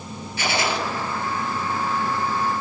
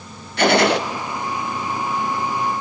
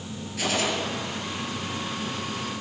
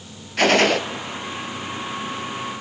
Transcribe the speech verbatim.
(no speech)